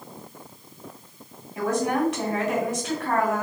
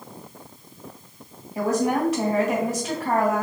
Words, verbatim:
It was known to her that Mister Carlyle